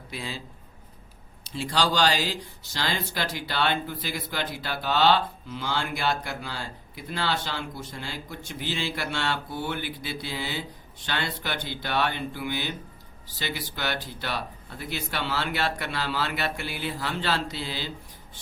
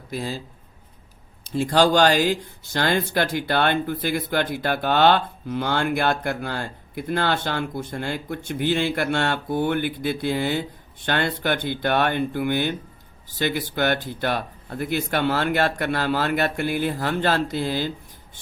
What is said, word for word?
सकते हैं। लिखा हुआ है sine square theta into sec square theta का मान ज्ञात करना है। कितना आसान क्वेश्चन है, कुछ भी नहीं करना है आपको। लिख देते हैं साइन स्क्वायर थीटा इंटू में सेक स्क्वायर थीटा। अब देखिए इसका मान ज्ञात करना है। मान ज्ञात करने के लिए हम जानते हैं